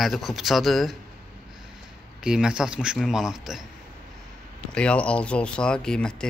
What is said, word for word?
Kupçadır. Qiyməti altmış min manatdır. Real alıcı olsa qiymətdə